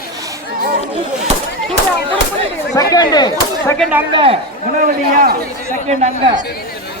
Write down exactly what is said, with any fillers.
second second அங்க குணவதியா second அங்க